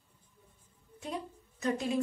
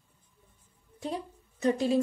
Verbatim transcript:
ठीक है, thirty link